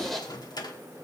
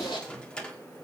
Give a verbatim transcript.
(no speech)